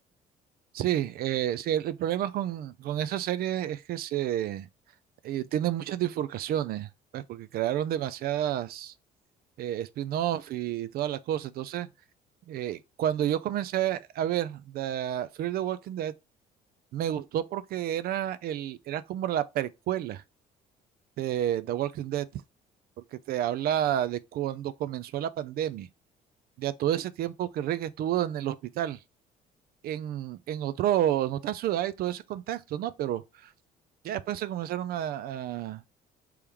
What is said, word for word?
Sí, eh, sí, el, el problema con, con esa serie es que se eh, tiene muchas bifurcaciones, pues, porque crearon demasiadas eh, spin-off y toda la cosa. Entonces, eh, cuando yo comencé a ver The Fear the Walking Dead, me gustó porque era el, era como la precuela de The Walking Dead, porque te habla de cuando comenzó la pandemia, ya todo ese tiempo que Rick estuvo en el hospital, en, en otro, en otra ciudad y todo ese contexto, ¿no? Pero ya después se comenzaron a,